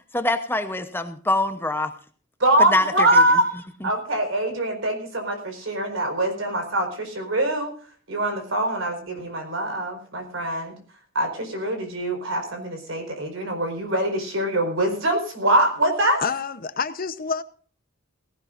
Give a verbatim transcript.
So that's my wisdom, bone broth, bone but not broth. If you're vegan. Okay, Adrienne, thank you so much for sharing that wisdom. I saw Trisha Rue. You were on the phone when I was giving you my love, my friend. Uh, Trisha Rue, did you have something to say to Adrienne, or were you ready to share your wisdom swap with us? Um, I just love